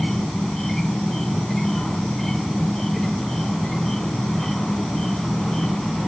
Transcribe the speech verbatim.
(no speech)